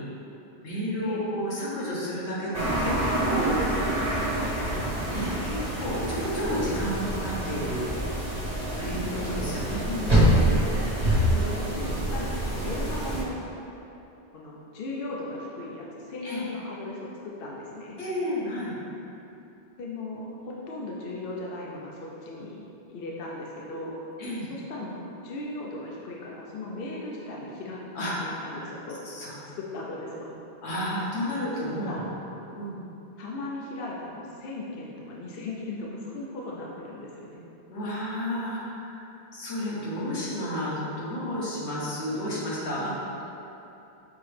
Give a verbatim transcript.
メールをこう削除するだけでも結構、ね、結構ちょちょっと時間がかかっているということですよね。やっぱり電話はね、この重要度が低いやつ、正え確なアドレスを作ったんですね。ええ、はい。でも、ほとんど重要じゃないのがそっちに入れたんですけど、ええ。そしたらもう重要度が低いから、そのメール自体開あ、かなかったんですよ、そそう。作ったアドレスが。ああ、となるとそしたら、もう、うん。たまに開いたらもうせんけんとかにせんけんとかそんなことになってるんですよね。わあ、それどうしまどうしますどうしました？